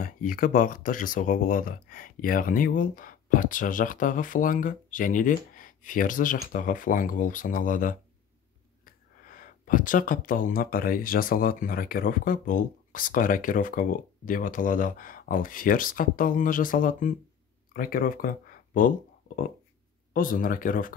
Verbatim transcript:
екі бағытта жасауға болады. Яғни ол патша жақтағы флангі және де ферзь жақтағы флангі болып саналады. Патша қапталына қарай жасалатын рокировка бұл қысқа рокировка деп аталады, ал ферзь қапталына жасалатын рокировка бұл ұзын рокировка.